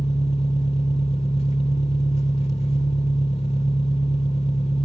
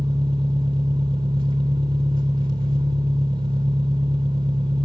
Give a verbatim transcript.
(no speech)